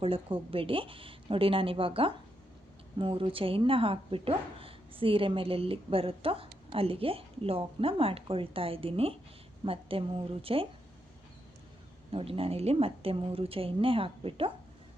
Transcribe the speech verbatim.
ಹಾಕ್ಕೊಳ್ಳೋಕ್ಕೆ ಹೋಗಬೇಡಿ. ನೋಡಿ ನಾನಿವಾಗ ಮೂರು ಚೈನ್ನ ಹಾಕಿಬಿಟ್ಟು ಸೀರೆ ಮೇಲೆ ಎಲ್ಲಿಗೆ ಬರುತ್ತೋ ಅಲ್ಲಿಗೆ ಲಾಕ್ನ ಮಾಡ್ಕೊಳ್ತಾ ಇದ್ದೀನಿ. ಮತ್ತೆ ಮೂರು ಚೈನ್ ನೋಡಿ, ನಾನಿಲ್ಲಿ ಮತ್ತೆ ಮೂರು ಚೈನ್ನೇ ಹಾಕಿಬಿಟ್ಟು